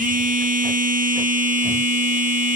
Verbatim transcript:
(no speech)